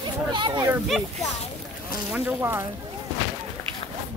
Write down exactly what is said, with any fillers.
I wonder why.